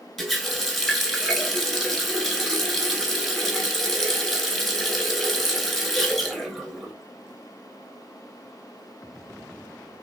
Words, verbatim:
(no speech)